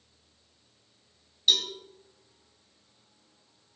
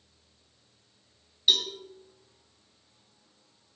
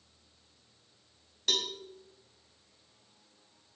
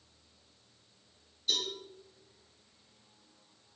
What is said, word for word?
(no speech)